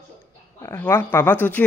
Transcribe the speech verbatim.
我爸爸出去。